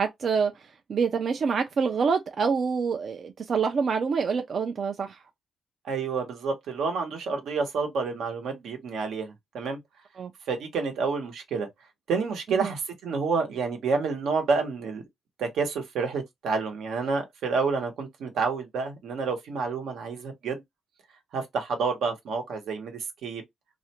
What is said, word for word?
حتى بيتماشى معاك في الغلط أو تصلّح له معلومة يقول لك آه أنت صح. أيوه بالضبط، اللي هو ما عندوش أرضية صلبة للمعلومات بيبني عليها، تمام؟ آه. فدي كانت أول مشكلة. تاني مشكلة اهم. حسيت إن هو يعني بيعمل نوع بقى من التكاسل في رحلة التعلُّم، يعني أنا في الأول أنا كنت متعوّد بقى إن أنا لو في معلومة أنا عايزها بجد، هافتح أدوّر بقى في مواقع زي Medscape